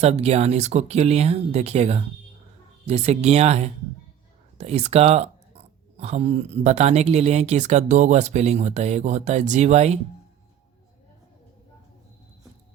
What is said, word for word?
सद्ज्ञान, इसको क्यों लिए हैं देखिएगा। जैसे ज्ञा है तो इसका हम बताने के लिए लिए हैं कि इसका दो गो स्पेलिंग होता है। एक होता है जी वाई